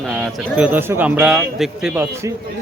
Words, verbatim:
আচ্ছা প্রিয় দর্শক, আমরা দেখতে পাচ্ছি